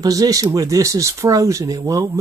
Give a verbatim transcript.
position where this is frozen, it won't move.